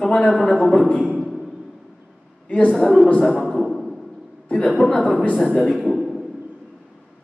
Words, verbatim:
Kemana pun aku pergi, ia selalu bersamaku, tidak pernah terpisah dariku.